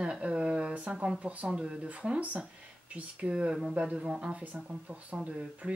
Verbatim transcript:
euh, cinquante pour cent de, de fronce, puisque mon bas devant un fait cinquante pour cent de plus